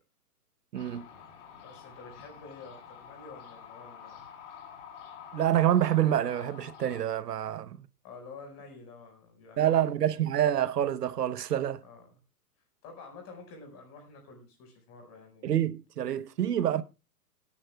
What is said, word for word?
امم. بس انت بتحب ايه اكتر، المقلي ولا اللي هو ال- لا انا كمان بحب المقلي، ما بحبش التاني ده ما... اه اللي هو الني ده بيبقى لا لا، حلو. ما جاش معايا خالص ده خالص، لا لا. اه. طب عامة ممكن نبقى نروح ناكل سوشي في مرة يا يعني. ريت يا ريت في بقى.